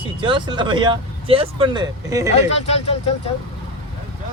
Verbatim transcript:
chase இல்ல भैया chase பண்ணு चल चल चल चल चल चल